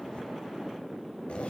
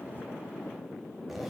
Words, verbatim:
(no speech)